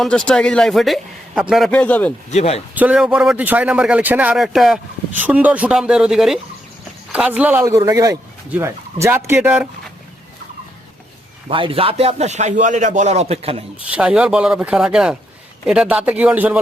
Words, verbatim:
পঞ্চাশ টাকা KG life ওয়েটে আপনারা পেয়ে যাবেন। জি ভাই, চলে যাবো পরবর্তী ছয় নাম্বার কালেকশনে। আরো একটা সুন্দর সুঠামদের অধিকারী কাজলা লাল গরু নাকি ভাই? জি ভাই। জাত কি এটার? ভাই জাতে আপনার শাহিওয়াল, এটা বলার অপেক্ষা নাই। শাহিওয়াল বলার অপেক্ষা রাখে না। এটা দাঁতের কি কন্ডিশন?